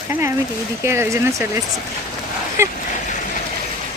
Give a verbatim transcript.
এখানে আমি এইদিকে ওই জন্য চলে এসেছি।